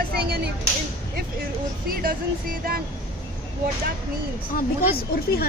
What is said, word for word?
saying, and if, if Urfi doesn't say that, what that means. Uh, because Urfi